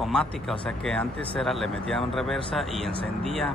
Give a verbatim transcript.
automática, o sea que antes era le metían reversa y encendía.